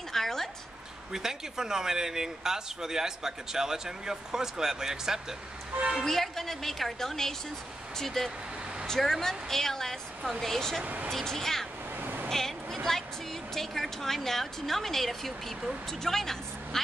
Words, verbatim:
In Ireland. We thank you for nominating us for the Ice Bucket Challenge, and we of course gladly accept it. We are going to make our donations to the German A L S Foundation, D G M. And we'd like to take our time now to nominate a few people to join us.